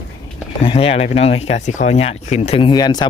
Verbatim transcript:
แล้วอะไรพี่น้องเอ้ยกาสิขอญาติขึ้นถึงเฮือนซะ